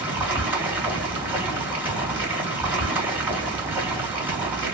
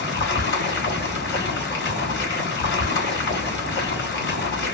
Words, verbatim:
(no speech)